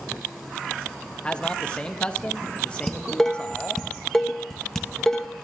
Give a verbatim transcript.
Has not the same custom, the same improvements on all?